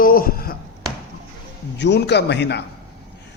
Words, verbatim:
तो जून का महीना